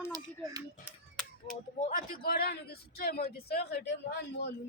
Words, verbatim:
A ty gora nu ke suche mo ke sa khete man mo lu